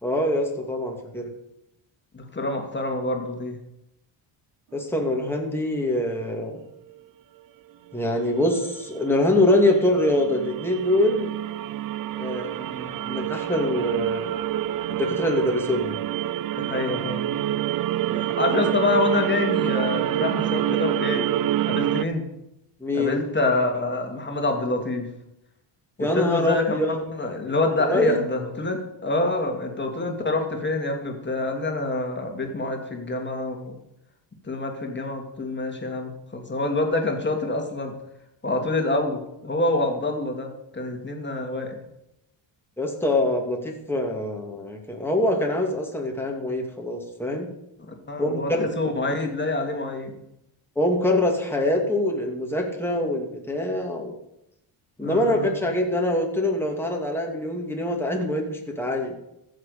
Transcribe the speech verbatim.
اه يا اسطى طبعا فاكرها. دكتورة محترمة برضه دي. يا اسطى نورهان دي آه، يعني بص، نورهان ورانيا بتوع الرياضة الاتنين دول آه، من أحلى ال- الدكاترة اللي درسوا لنا. ايوه. عارف يا اسطى بقى، وانا جاي آه، كنت رايح مشوار كده وجاي، قابلت مين؟ مين؟ قابلت آه، محمد عبد اللطيف. يا قلت له نهار ازيك يا أبيض. محمد، اللي هو الدقيق قريب. ده. قلت له اه انت، قلت له انت رحت فين يا ابني بتاع، قال لي انا بقيت معيد في الجامعه و... قلت له معيد في الجامعه، قلت له ماشي يا عم خلاص. هو الواد ده كان شاطر اصلا، وعلى طول الاول هو وعبد الله ده كان الاثنين واقف. يا اسطى عبد اللطيف آه، كان هو كان عاوز أصلا يتعامل معيد خلاص، فاهم؟ هو هو مكرس. تحسه معيد لاقي عليه معيد. هو مكرس حياته للمذاكرة والبتاع. إنما أنا ما كانش اه. عاجبني، أنا قلت لهم لو اتعرض عليا مليون جنيه وأتعين معيد مش متعين.